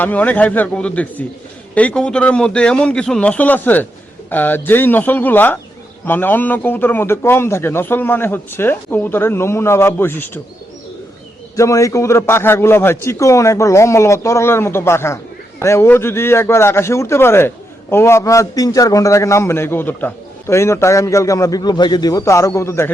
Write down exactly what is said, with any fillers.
আমি অনেক high flyer কবুতর দেখছি, এই কবুতরের মধ্যে এমন কিছু নসল আছে যেই নসলগুলা মানে অন্য কবুতরের মধ্যে কম থাকে। নসল মানে হচ্ছে কবুতরের নমুনা বা বৈশিষ্ট্য। যেমন এই কবুতরের পাখাগুলা ভাই চিকন, একবার লম্বা লম্বা তরলের মতো পাখা। মানে ও যদি একবার আকাশে উঠতে পারে, ও আপনার তিন চার ঘন্টার আগে নামবে না এই কবুতরটা। তো এই নোটটা আগামীকালকে আমরা বিপ্লব ভাইকে দিব। তো আরও কবুতর দেখে